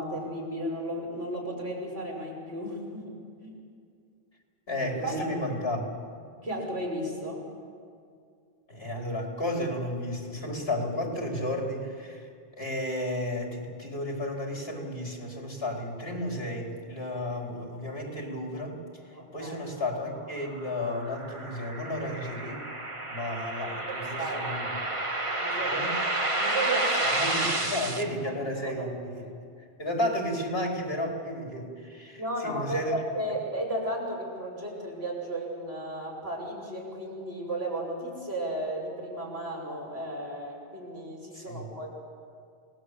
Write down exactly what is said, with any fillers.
terribile, non lo, non lo potrei rifare mai più. Eh, questo mi mancava. Che altro hai visto? E allora, cose non ho visto. Sono stato quattro giorni e ti, ti dovrei fare una lista lunghissima. Sono stato in tre musei, il- ovviamente il Louvre, poi sono stato anche in un altro museo, non l'Orangerie, ma l'altro, lo stesso no, vedi che allora sei è da tanto che ci manchi però, quindi che... No, sì, il no, museo del... è, è da tanto che progetto il viaggio in, eh, a Parigi e quindi volevo notizie di prima mano, eh, quindi sì, sono Sì. poi.